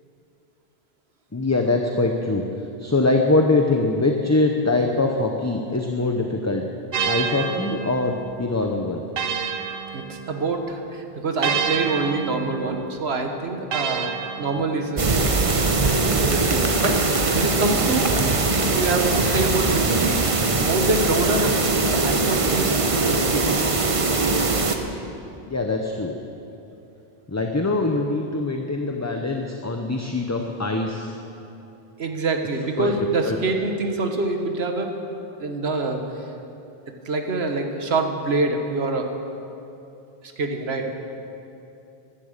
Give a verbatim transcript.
Yeah, that's quite true. So, like, what do you think? Which uh, type of hockey is more difficult? Ice hockey or the normal one? It's about because I played only normal one, so I think uh, normal is uh, interesting. But when it comes to we have to say about difficulty, more than rounder, I think the ice hockey is interesting. Yeah, that's true. Like, you know, you need to maintain the balance on the sheet of ice. Exactly, It's quite because the difficult. scaling things also a bit of a in the it's like a like a sharp blade you are uh, skating, right?